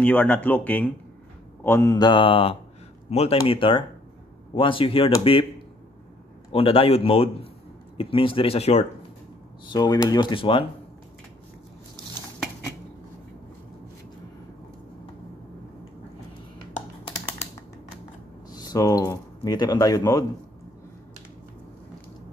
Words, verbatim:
you are not looking on the multimeter, once you hear the beep on the diode mode, it means there is a short. So we will use this one. So negative on diode mode.